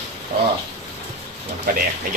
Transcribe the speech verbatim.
ก็ส่วนปลาแดก